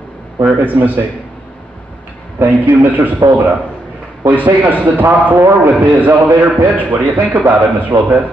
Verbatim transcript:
where it's a mistake. Thank you, Mister Sepulveda. Well, he's taking us to the top floor with his elevator pitch. What do you think about it, Mister Lopez?